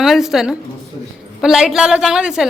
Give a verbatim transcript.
चांगला दिसतोय ना, पण लाईट लावला चांगला दिसेल.